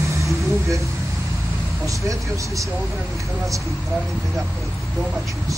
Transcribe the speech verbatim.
i druge, posvetio si se obrani hrvatskih branitelja pred domaćim